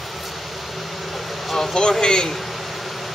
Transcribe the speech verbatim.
Uh, Jorge